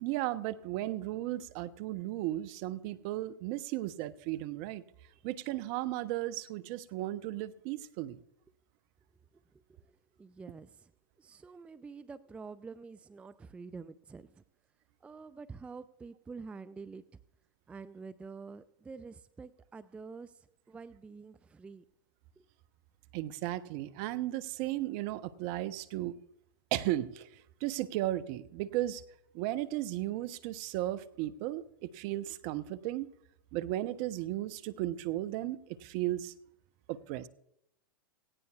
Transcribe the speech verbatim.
Yeah, but when rules are too loose, some people misuse that freedom, right? Which can harm others who just want to live peacefully. Yes. So maybe the problem is not freedom itself, uh, but how people handle it and whether they respect others while being free. Exactly. And the same, you know, applies to to security because when it is used to serve people, it feels comforting, but when it is used to control them, it feels oppressive.